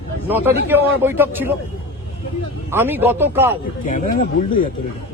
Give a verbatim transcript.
ন তারিখেও আমার বৈঠক ছিল। আমি গতকাল